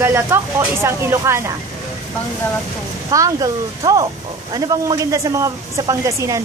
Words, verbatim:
Galatok o isang Ilocana? Pangalatok. Pangalatok. Ano bang maganda sa mga sa Pangasinan?